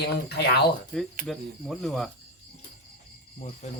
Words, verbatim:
ยังขยาวเบ็ดหมดหรือวะหมดไป